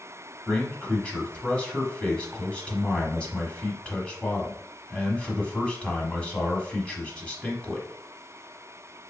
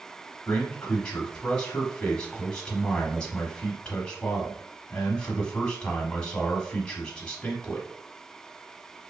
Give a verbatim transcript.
Grand Creature thrust her face close to mine as my feet touched bottom, and for the first time I saw her features distinctly.